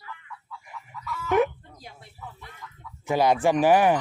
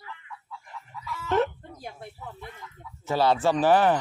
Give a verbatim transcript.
ฉลาดซ้ำนะ